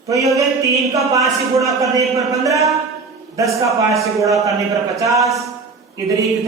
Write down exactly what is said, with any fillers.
तो ये हो गया तीन का पांच से गुणा करने पर पंद्रह, दस का पांच से गुणा करने पर पचास, इधर ही